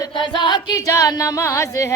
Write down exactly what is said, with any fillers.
कज़ा की जा नमाज है।